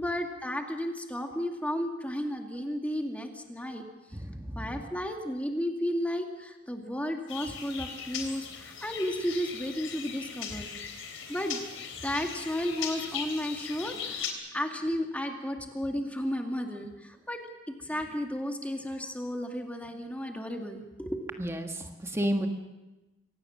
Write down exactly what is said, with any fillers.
But that didn't stop me from trying again the next night. Fireflies made me feel like the world was full of clues and mysteries waiting to be discovered. But that soil was on my shirt. Actually, I got scolding from my mother. But exactly those days are so lovable and you know adorable. Yes, the same would